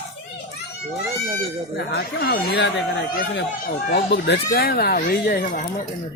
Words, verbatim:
કેમ નિરાતે કરે કે પગ પગ ડચકાય વહી જાય છે.